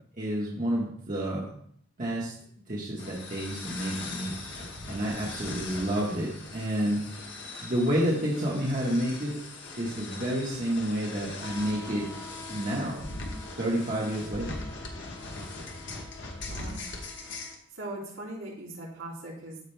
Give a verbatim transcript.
is one of the best dishes that they used to make to me, and I absolutely loved it. And the way that they taught me how to make it is the very same way that I make it now, thirty-five years later. So it's funny that you said pasta because